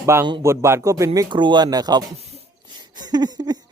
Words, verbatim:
บางบทบาทก็เป็นแม่ครัวนะครับ